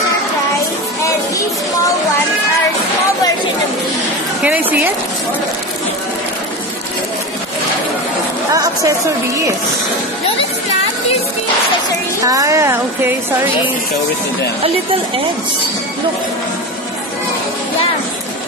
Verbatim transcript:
Guys, and these small ones are small version of these. Can I see it? Ah, accessories. No, it's not. These the accessories. Ah, okay. Sorry. Show it to them. A little eggs. Look. Yeah.